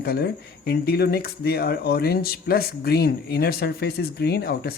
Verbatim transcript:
color. In Telonyx they are orange plus green. Inner surface is green, outer